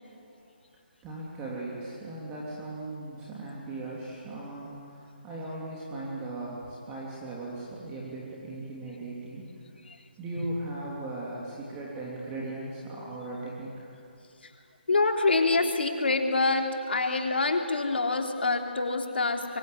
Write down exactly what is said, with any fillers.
Tartaries, uh, that sounds ambitious. Uh, I always find the spice levels a bit intimidating. Do you have uh, secret ingredients or a technique? Not really a secret, but I learned to lose, uh, toast the